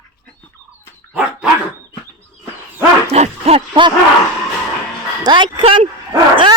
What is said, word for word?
Daikon.